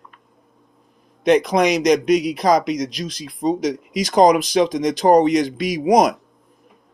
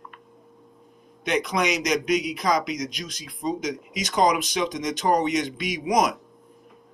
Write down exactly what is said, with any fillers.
that claimed that Biggie copied the Juicy Fruit. That he's called himself the Notorious B one.